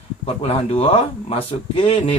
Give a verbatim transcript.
empat puluh dua masuk ke nilai